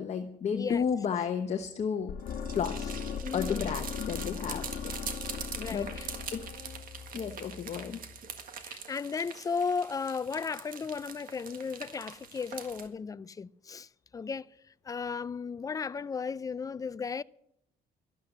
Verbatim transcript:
Like they do Yes, buy just to floss or to brag that they have it. But right. it, yes, okay, go ahead. And then, so uh, what happened to one of my friends is the classic case of overconsumption. Okay. Um, what happened was, you know, this guy